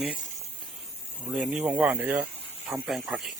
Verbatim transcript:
นี้บริเวณนี้ว่างๆเดี๋ยวจะทำแปลงผักอีก